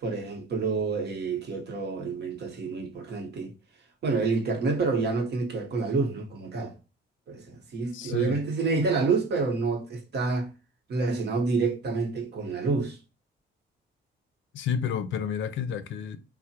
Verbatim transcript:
Por ejemplo, eh, ¿qué otro invento así muy importante? Bueno, el internet, pero ya no tiene que ver con la luz, ¿no? Como tal. Pues así, es que Sí, obviamente sí necesita la luz, pero no está relacionado directamente con la luz. sí, pero, pero mira que ya que